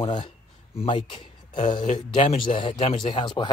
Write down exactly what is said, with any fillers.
want to make uh, damage their damage their house by